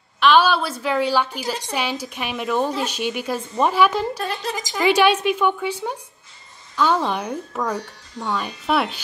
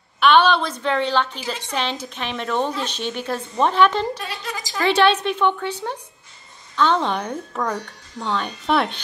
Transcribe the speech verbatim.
Arlo was very lucky that Santa came at all this year because what happened? Three days before Christmas, Arlo broke my phone.